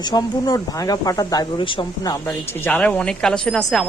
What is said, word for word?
সম্পূর্ণ ভাঙা ফাটার দায়ভার সম্পূর্ণ আমরা নিচ্ছি। যারা অনেক কালেকশন আছে